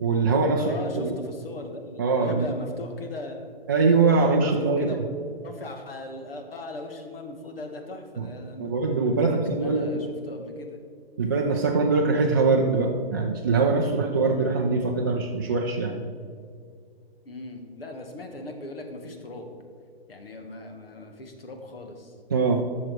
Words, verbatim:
والهواء نفسه. اه شفته في الصور ده لما اه. بيبقى مفتوح كده. ايوه بيبقى مفتوح كده مفتوح. ورافع على آه، على وش الماء من فوق، ده ده تحفه ده, ده انا بقول له البلد نفسها متاكد ان كمان. انا شفته قبل كده. البلد نفسها كمان بيقول لك ريحتها ورد بقى، يعني الهواء نفسه ريحته ورد، ريحه نظيفه كده، مش مش وحش يعني. امم لا انا سمعت هناك بيقول لك مفيش تراب، يعني ما ما- مفيش تراب خالص. اه.